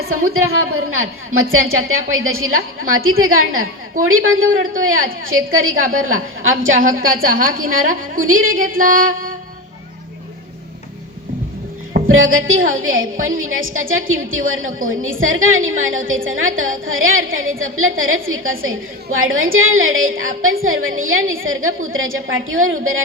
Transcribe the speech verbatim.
समुद्र हा भरणार, मत्स्यांच्या त्या पैदाशीला मातीत हे गाळणार. कोळी बांधव रडतोय आज, शेतकरी घाबरला, आमच्या हक्काचा हा किनारा कुणी रे घेतला. प्रगती हवी आहे पण विनाशकाच्या किमतीवर नको. निसर्ग आणि मानवतेचं नातं खऱ्या अर्थाने जपलं तरच विकास होईल. वाढवांच्या लढाईत आपण सर्वांनी या निसर्ग पुत्राच्या पाठीवर उभे